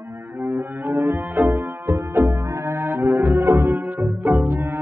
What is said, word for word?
(no speech)